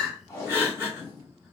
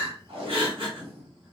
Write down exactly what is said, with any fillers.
(no speech)